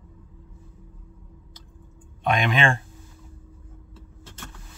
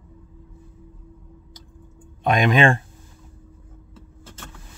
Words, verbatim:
I am here.